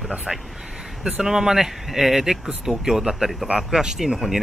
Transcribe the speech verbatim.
ください。で、そのままね、えー、デックス 東京だったりとか、アクアシティの方にね、